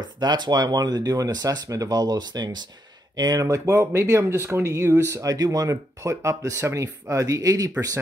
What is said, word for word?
That's why I wanted to do an assessment of all those things. And I'm like, well, maybe I'm just going to use, I do want to put up the seventy, uh, the eighty percent